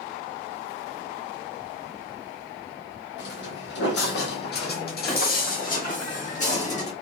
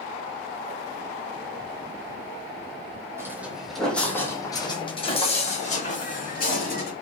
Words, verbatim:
(no speech)